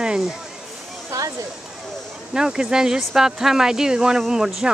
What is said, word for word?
Pause it. No, because then just about the time I do, one of them will jump.